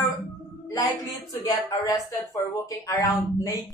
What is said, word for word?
likely to get arrested for walking around naked.